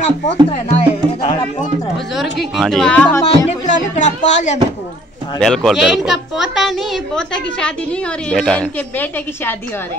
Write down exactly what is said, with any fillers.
पोत्र ना है इनका पोत्र बुजुर्ग की दुआ होती निकला निकला पाल है मेरे को बिल्कुल बिल्कुल इनका पोता नहीं पोता की शादी नहीं हो रही है इनके बेटे की शादी हो रही है।